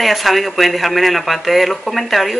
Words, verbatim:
Ya saben que pueden dejármela en la parte de los comentarios.